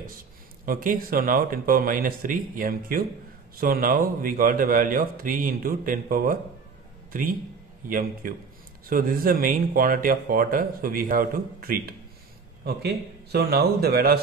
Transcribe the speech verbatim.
Okay, so now ten power minus three m cube. So now we got the value of three into ten power three m cube. So this is the main quantity of water, so we have to treat. Okay, so now the velocity